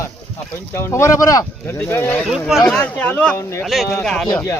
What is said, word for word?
પંચાવન બરાબર